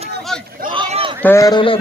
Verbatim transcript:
तयार